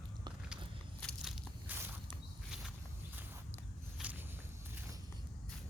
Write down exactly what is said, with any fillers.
(no speech)